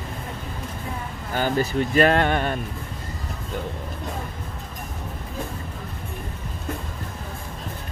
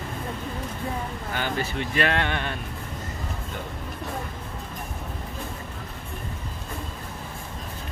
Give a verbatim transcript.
Habis hujan.